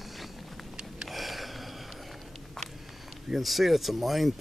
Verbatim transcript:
You can see it's a mine